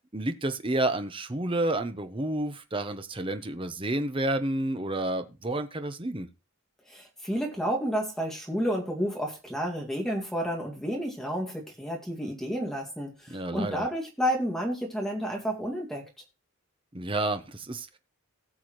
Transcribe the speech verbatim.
Liegt das eher an Schule, an Beruf, daran, dass Talente übersehen werden oder woran kann das liegen? Viele glauben das, weil Schule und Beruf oft klare Regeln fordern und wenig Raum für kreative Ideen lassen. Ja, Und leider. dadurch bleiben manche Talente einfach unentdeckt. Ja, das ist